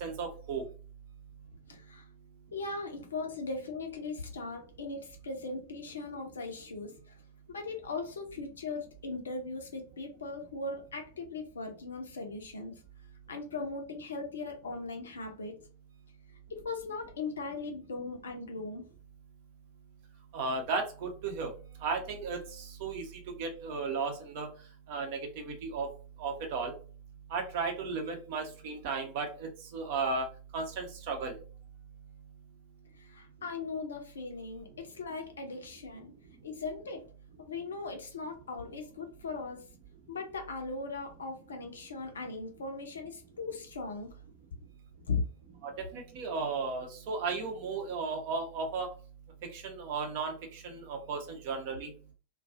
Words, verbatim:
sense of hope. Yeah, it was definitely stark in its presentation of the issues, but it also featured interviews with people who are actively working on solutions and promoting healthier online habits. It was not entirely doom and gloom. Uh, that's good to hear. I think it's so easy to get uh, lost in the uh, negativity of, of it all. I try to limit my screen time, but it's a constant struggle. I know the feeling. It's like addiction, isn't it? We know it's not always good for us, but the allure of connection and information is too strong. Uh, definitely. Uh, so, are you more uh, of of a fiction or non-fiction uh, person generally?